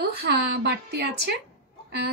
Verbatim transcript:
বাড়তি আছে